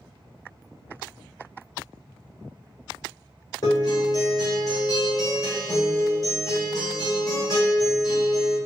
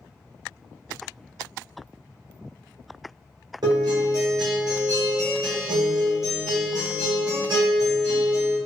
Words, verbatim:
(no speech)